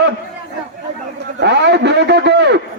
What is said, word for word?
ব্রেকে